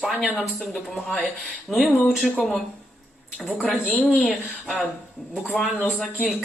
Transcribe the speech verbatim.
Іспанія нам з цим допомагає. Ну і ми очікуємо в Україні буквально за кілька